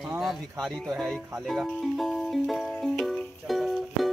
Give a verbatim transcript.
हाँ भिखारी तो है ही, खा लेगा।